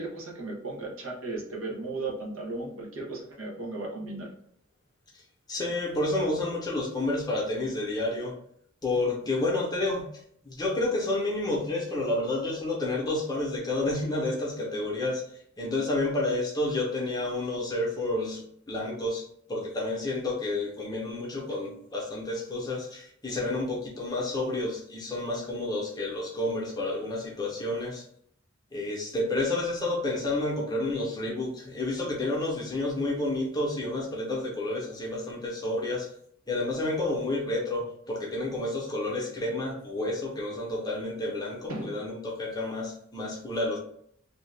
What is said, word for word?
cualquier cosa que me ponga, este, bermuda, pantalón, cualquier cosa que me ponga va a combinar. Sí, por eso me gustan mucho los Converse para tenis de diario, porque bueno, te digo, yo creo que son mínimo tres, pero la verdad yo suelo tener dos pares de cada una de estas categorías. Entonces también para estos yo tenía unos Air Force blancos, porque también siento que combinan mucho con bastantes cosas y se ven un poquito más sobrios y son más cómodos que los Converse para algunas situaciones. Este, pero esa vez he estado pensando en comprarme unos Reebok. He visto que tienen unos diseños muy bonitos y unas paletas de colores así bastante sobrias. Y además se ven como muy retro, porque tienen como estos colores crema, hueso, que no son totalmente blanco, le dan un toque acá más, más cool a los